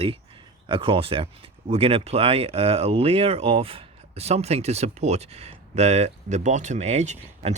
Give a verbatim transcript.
across there. We're going to apply a, a layer of something to support the the bottom edge, and